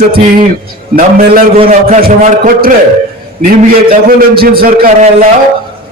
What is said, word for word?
ನಮ್ಮೆಲ್ಲರಿಗೂ ಅವಕಾಶ ಮಾಡಿಕೊಟ್ರೆ ನಿಮಗೆ ಡಬಲ್ ಎಂಜಿನ್ ಸರ್ಕಾರ ಅಲ್ಲ,